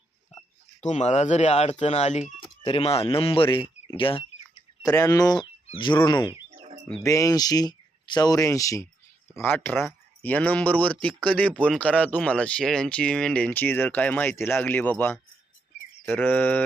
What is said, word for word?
तुम्हाला जरी अडचण आली तरी माझा नंबर आहे घ्या, त्र्याण्णव झिरो नऊ ब्याऐंशी चौऱ्याऐंशी अठरा. या नंबरवरती कधी फोन करा. तुम्हाला शेळ्यांची मेंढ्यांची जर काय माहिती लागली बाबा तर